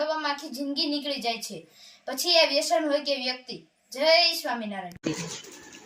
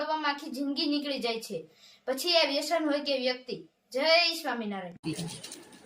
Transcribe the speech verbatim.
આખી જિંદગી નીકળી જાય છે. પછી એ વ્યસન હોય કે વ્યક્તિ. જય સ્વામિનારાયણ.